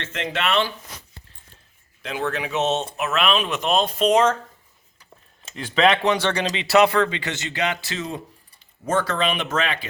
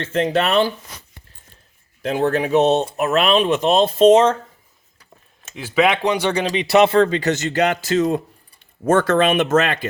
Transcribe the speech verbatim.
everything down. Then we're going to go around with all four. These back ones are going to be tougher because you got to work around the bracket.